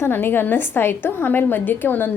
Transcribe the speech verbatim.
ನನಗೆ ಅನ್ನಿಸ್ತಾ ಇತ್ತು. ಆಮೇಲೆ ಮಧ್ಯಕ್ಕೆ ಒಂದೊಂದು